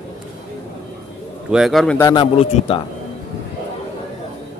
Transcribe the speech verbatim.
Dua ekor minta enam puluh juta.